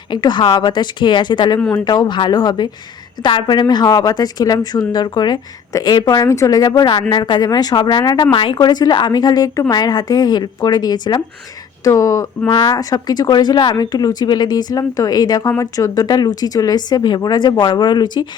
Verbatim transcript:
একটু হাওয়া বাতাস খেয়ে আসি, তাহলে মনটাও ভালো হবে। তো তারপরে আমি হাওয়া বাতাস খেলাম সুন্দর করে। তো এরপর আমি চলে যাব রান্নার কাজে, মানে সব রান্নাটা মাই করেছিল, আমি খালি একটু মায়ের হাতে হেল্প করে দিয়েছিলাম। তো মা সব কিছু করেছিল, আমি একটু লুচি বেলে দিয়েছিলাম। তো এই দেখো আমার চোদ্দোটা লুচি চলে এসছে, ভেবো না যে বড় বড় লুচি,